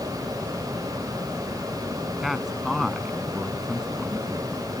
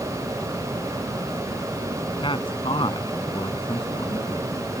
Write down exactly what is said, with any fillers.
That's odd for the first one.